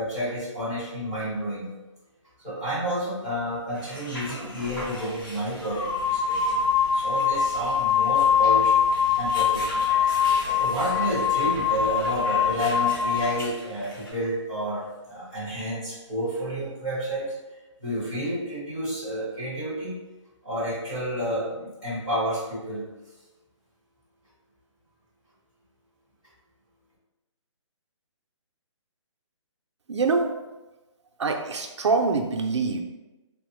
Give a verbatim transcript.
website is honestly mind blowing. So I'm also uh, considering using A I to generate my project description. So they sound more polished and professional. So what do you think uh, about uh, relying on A I uh, to build or uh, enhance portfolio websites? Do you feel it reduce uh, creativity or actual uh, empowers people? You know, I strongly believe